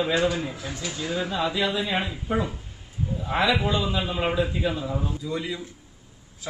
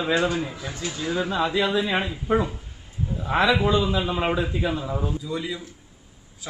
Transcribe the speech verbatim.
ഭേദമന്യേ M C ചെയ്തു വരുന്ന ആദ്യം അത് തന്നെയാണ്. ഇപ്പോഴും ആരെ കോള് വന്നാലും നമ്മൾ അവിടെ എത്തിക്കാന്നാണ് അവർ ജോലിയും